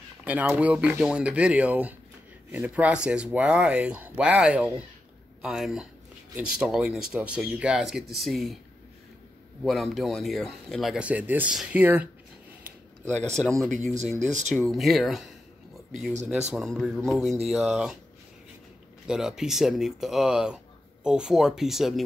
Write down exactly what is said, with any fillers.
and I will be doing the video in the process while while I'm installing and stuff, so you guys get to see what I'm doing here. And like I said, this here, like I said, I'm going to be using this tube here. I'll be using this one. I'm going to be removing the uh, that uh, P seventy, the uh, oh four P seventy.